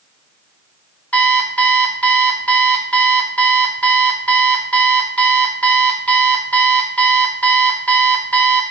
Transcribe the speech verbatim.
(no speech)